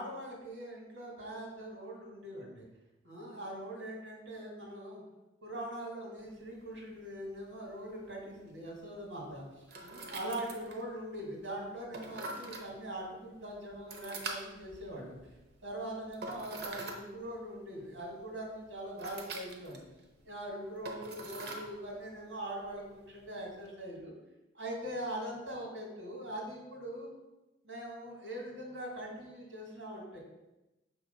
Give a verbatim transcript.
ఆడవాళ్ళకి ఇంట్లో పెద్ద రోడ్లు ఉండేవండి. ఆ రోడ్లు ఏంటంటే మనం పురాణాల్లోని శ్రీకృష్ణుడు రోడ్లు కట్టించింది యశోదమాత. అలాంటి రోడ్లు ఉండేవి. దాంట్లో నేను అన్ని అడుగుతాచడం చేసేవాడు. తర్వాత నేను రుబ్బు రోడ్లు ఉండేవి. అవి కూడా చాలా బాగా చేసేవాడు. ఆ రుబ్బు రోడ్లు ఇవన్నీ నేను ఆడవాళ్ళకి ముఖ్యంగా ఎక్సర్సైజు. అయితే అదంతా ఒక ఎత్తు. అది ఇప్పుడు మేము ఏ విధంగా కంటిన్యూ చేస్తున్నామంటే